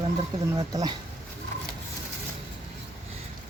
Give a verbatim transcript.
வந்திருக்கு இது வெத்தலை.